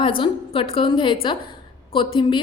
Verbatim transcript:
भाजून कट करून घ्यायचं. कोथिंबीर